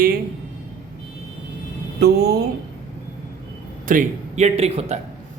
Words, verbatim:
To three, ये trick होता है।